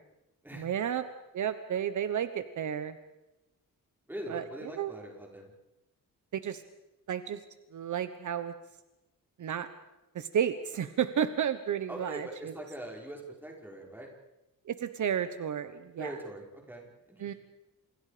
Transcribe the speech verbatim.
Yep, yep, they they like it there. Really? What what But do you like yeah, about it about them? they just like just like how it's not the States, pretty Okay, but much. it's like It's a U S protectorate, right? it's a territory, yeah. Territory. Okay, Mm. interesting.